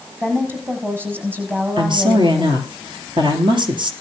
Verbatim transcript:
Then they took their horses and Sir Gawaine. I'm sorry enough, but I mustn't